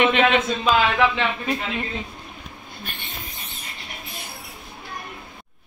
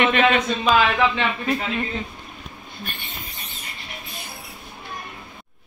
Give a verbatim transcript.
Simba आया था अपने आप को दिखाने के लिए।